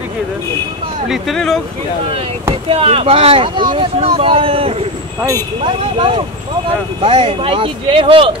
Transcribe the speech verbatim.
इतने लोग bye bye bye की जय हो।